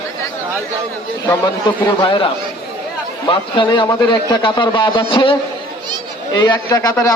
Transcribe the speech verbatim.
সম্মানিত প্রিয় ভাইয়েরা, মাঝখানে আমাদের একটা কাতার বাদ আছে। এই একটা কাতারে